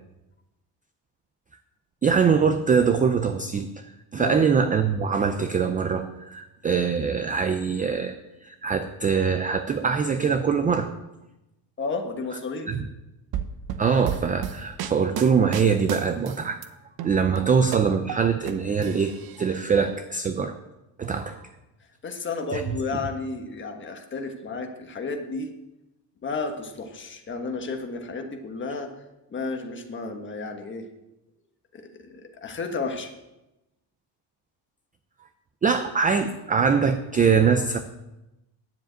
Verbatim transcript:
يعني من غير دخول في تفاصيل، فقال لي لا انا لو عملت كده مره، آه، هي هت هتبقى عايزه كده كل مره. اه، ودي مصاريف. اه ف... فقلت له ما هي دي بقى المتعه، لما توصل لمرحله ان هي اللي ايه تلف لك السيجاره بتاعتك. بس انا برضو يعني يعني اختلف معاك، الحاجات دي ما تصلحش. يعني انا شايف ان الحاجات دي كلها ما مش ما, ما يعني ايه، آه، اخرتها وحشه. لا عادي، عندك ناس